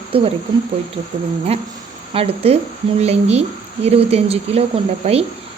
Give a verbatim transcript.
பத்து வரைக்கும் போயிட்டுருக்குதுங்க. அடுத்து முள்ளங்கி இருபத்தஞ்சி கிலோ கொண்ட பை